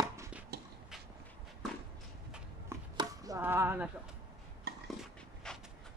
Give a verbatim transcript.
あー、ナイス。